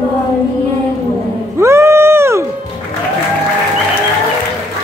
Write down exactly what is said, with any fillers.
Woo!